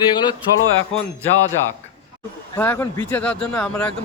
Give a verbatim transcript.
এগুলো চলো এখন যাওয়া যাক ভাই। এখন বিচে যাওয়ার জন্য আমরা একদম